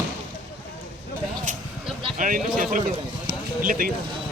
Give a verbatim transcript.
ಇನ್ನು ಇಲ್ಲ ತೆಗಿ